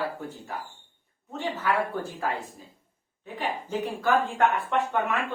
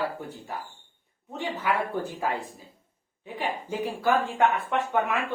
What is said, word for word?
भारत को जीता, पूरे भारत को जीता इसने, ठीक है। लेकिन कब जीता स्पष्ट प्रमाण